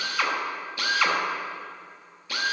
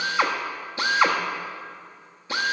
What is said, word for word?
(no speech)